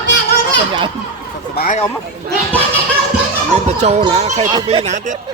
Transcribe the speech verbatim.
สบายอมอ่ะมันจะโชว์นะใครที่มีนะเด็ด